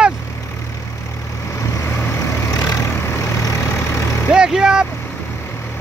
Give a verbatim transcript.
देखिए आप